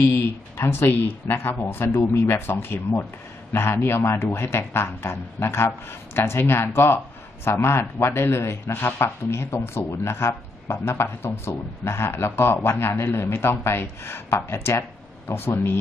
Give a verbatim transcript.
ทั้ง C นะครับผมซันดูมีแบบสองเข็มหมดนะฮะนี่เอามาดูให้แตกต่างกันนะครับการใช้งานก็สามารถวัดได้เลยนะครับปรับตรงนี้ให้ตรงศูนย์นะครับปรับหน้าปัดให้ตรงศูนย์นะฮะแล้วก็วัดงานได้เลยไม่ต้องไปปรับ adjust ตรงส่วนนี้